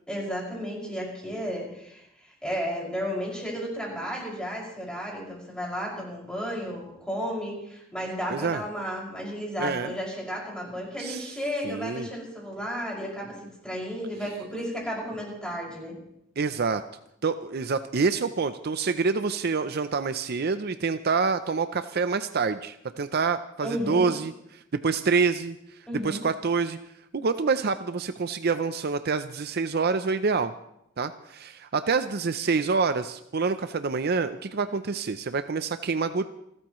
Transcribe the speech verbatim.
Exatamente, e aqui é é, normalmente chega do trabalho já esse horário, então você vai lá, toma um banho, come, mas dá Pois para é. dar uma uma agilizada, então É. já chegar, tomar banho, porque a gente chega, vai mexer Sim. no celular e acaba se distraindo, e vai por isso que acaba comendo tarde, né. Exato. Então, exato. Esse é o ponto. Então, o segredo é você jantar mais cedo e tentar tomar o café mais tarde, para tentar fazer doze, Uhum, depois treze, depois uhum. quatorze. O quanto mais rápido você conseguir avançando até as dezesseis horas é o ideal, tá? Até as dezesseis horas, pulando o café da manhã, o que que vai acontecer? Você vai começar a queimar